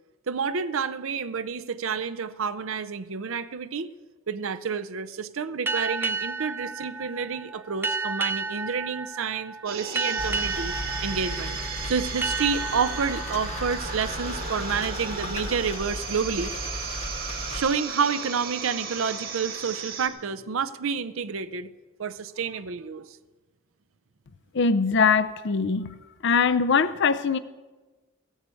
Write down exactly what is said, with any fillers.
The modern Danube embodies the challenge of harmonizing human activity with natural system, requiring an interdisciplinary approach combining engineering, science, policy, and community engagement. So, its history offered, offers lessons for managing the major rivers globally, showing how economic and ecological social factors must be integrated for sustainable use. Exactly. And one fascinating